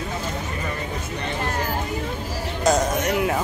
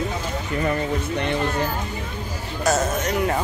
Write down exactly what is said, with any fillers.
Do you remember which lane it was in? Uh, no.